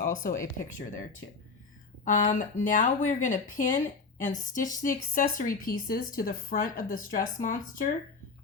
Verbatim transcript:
Also a picture there too. Um, now we're going to pin and stitch the accessory pieces to the front of the Stress Monster